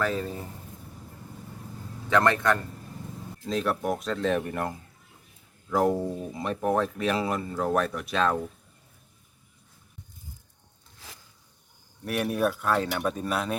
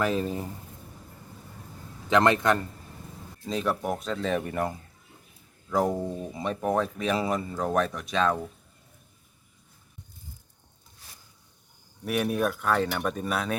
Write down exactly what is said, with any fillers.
ไม่นี่จะไม่คันนี่ก็ปอกเสร็จแล้วพี่น้องเราไม่ปอกให้เกลี้ยงมันเราไว้ต่อเช้านี่นี่ก็ไข่นะปฏิมนะนี่